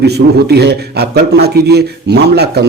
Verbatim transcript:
शुरू होती है। आप कल्पना कीजिए, मामला